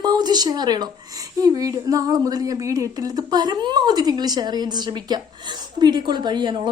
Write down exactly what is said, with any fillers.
പരമാവധി ഷെയർ ചെയ്യണം ഈ വീഡിയോ. നാളെ മുതൽ ഞാൻ വീഡിയോ ഇട്ടില്ല, ഇത് പരമാവധി നിങ്ങൾ ഷെയർ ചെയ്യാൻ ശ്രമിക്കാം. വീഡിയോ കോൾ വഴി ഞാനുള്ള